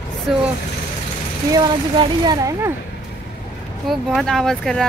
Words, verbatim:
सो so, ये वाला जो गाड़ी जा रहा है ना वो बहुत आवाज़ कर रहा है।